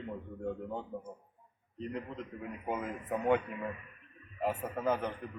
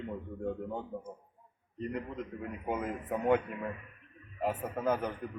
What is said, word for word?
Люди один одного. І не будете ви ніколи самотніми, а сатана завжди буде.